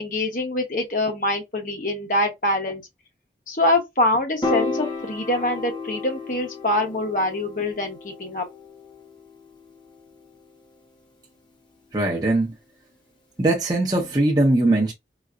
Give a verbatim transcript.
engaging with it uh, mindfully in that balance. So I've found a sense of freedom, and that freedom feels far more valuable than keeping up. Right, and that sense of freedom you mentioned